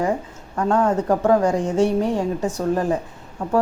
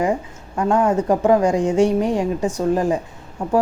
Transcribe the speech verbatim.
ஆனால் அதுக்கப்புறம் வேறு எதையுமே என்கிட்ட சொல்லலை. அப்போ